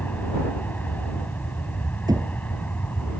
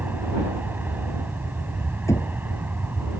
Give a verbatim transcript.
(no speech)